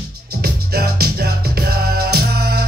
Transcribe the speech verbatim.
Da, da, da.